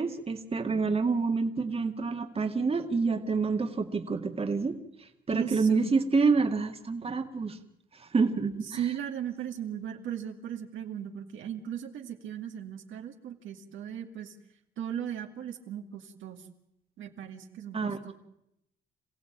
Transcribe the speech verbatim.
Este, regálame un momento, yo entro a la página y ya te mando fotico, ¿te parece? Para que lo Eso. mires y es que de verdad están baratos. Sí, la verdad me pareció muy barato, por eso, por eso pregunto, porque ah, incluso pensé que iban a ser más caros porque esto de, pues, todo lo de Apple es como costoso. Me parece que son Ah, costosos.